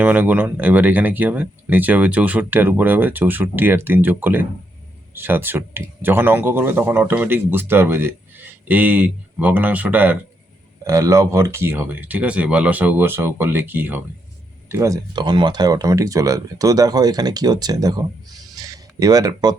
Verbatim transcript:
মানে গুণন। এবার এখানে কি হবে, নিচে হবে চৌষট্টি আর উপরে হবে চৌষট্টি আর তিন যোগ করলে সাতষট্টি। যখন অঙ্ক করবে তখন অটোমেটিক বুঝতে পারবে যে এই ভগ্নাংশটার লব-হর কী হবে, ঠিক আছে, বা লসাগু গসাগু করলে কী হবে, ঠিক আছে, তখন মাথায় অটোমেটিক চলে আসবে। তো দেখো এখানে কি হচ্ছে, দেখো এবার